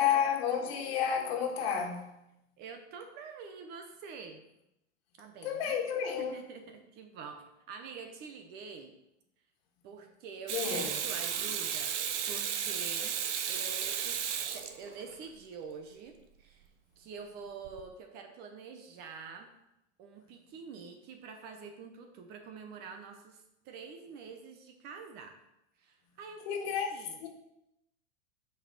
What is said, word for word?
Ah, bom dia, como tá? Eu tô bem, e você? Tá bem, né? Também, também. Que bom. Amiga, eu te liguei porque eu queria Hum, sua ajuda, porque eu, eu decidi hoje que eu vou, que eu quero planejar um piquenique para fazer com o Tutu para comemorar nossos três meses de casar. Aí eu que gracinha. pensei,